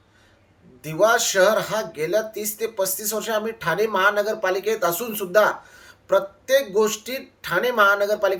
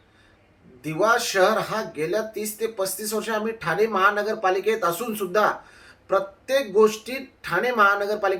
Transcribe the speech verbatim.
दिवा शहर हा गेल्या तीस ते पस्तीस वर्ष आम्ही ठाणे महानगरपालिकेत असून सुद्धा प्रत्येक गोष्टीत ठाणे महानगरपालिका